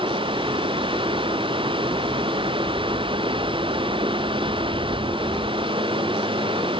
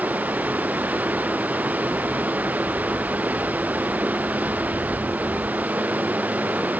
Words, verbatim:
(no speech)